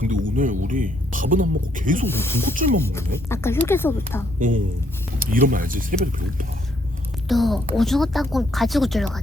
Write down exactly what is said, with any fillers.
근데 오늘 우리 밥은 안 먹고 계속 군것질만 먹네? 아까 휴게소부터. 어. 이러면 알지 새벽에 배고파. 너 오징어 땅콩 가지고 들어가.